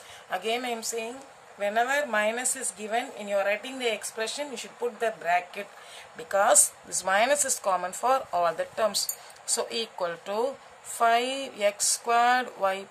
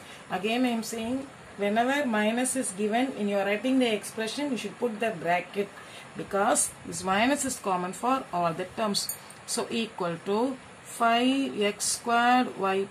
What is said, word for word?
Again I am saying, whenever minus is given, when you are writing the expression, you should put the bracket, because this minus is common for all the terms. So equal to five x squared y